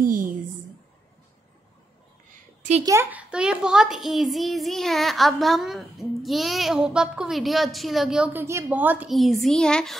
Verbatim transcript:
ठीक है, तो ये बहुत इजी इजी हैं। अब हम ये होप आपको वीडियो अच्छी लगी हो, क्योंकि ये बहुत इजी हैं